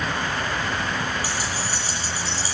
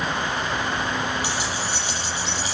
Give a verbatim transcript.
(no speech)